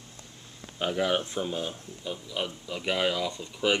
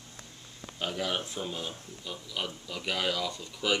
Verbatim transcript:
I got it from a, a, a guy off of Craigslist.